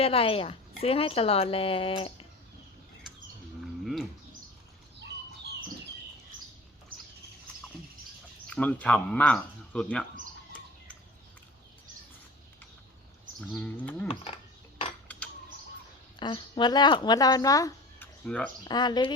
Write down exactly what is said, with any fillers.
อะไรอ่ะซื้อให้ตลอดแหละมันฉ่ำมากสุดเนี้ยอ่ะหมดแล้วหมดแล้วมันวะอ่ะเรื่อย